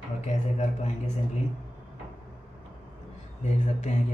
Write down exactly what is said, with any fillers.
और कैसे कर पाएंगे, सिंपली देख सकते हैं कि